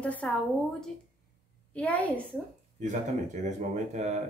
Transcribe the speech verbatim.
da saúde. E é isso. Exatamente. Nesse momento